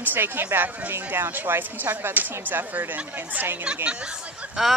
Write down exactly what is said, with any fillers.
Today came back from being down twice. Can you talk about the team's effort and, and staying in the game? Um,